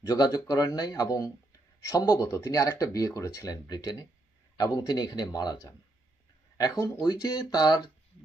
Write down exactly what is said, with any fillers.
যোগাযোগ করেন নাই এবং সম্ভবত তিনি আরেকটা বিয়ে করেছিলেন ব্রিটেনে এবং তিনি এখানে মারা যান। এখন ওই যে তার